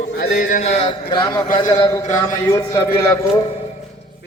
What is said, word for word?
అదేవిధంగా గ్రామ ప్రజలకు, గ్రామ యూత్ సభ్యులకు